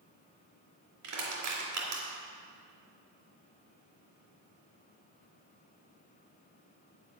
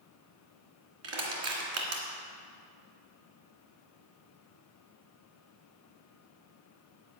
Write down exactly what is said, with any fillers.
(no speech)